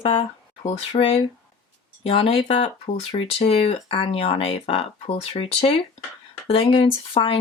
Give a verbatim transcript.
over, pull through, yarn over, pull through two, and yarn over, pull through two. We're then going to find